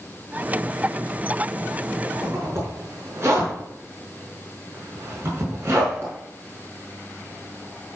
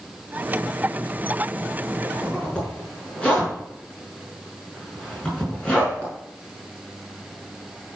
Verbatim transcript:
(no speech)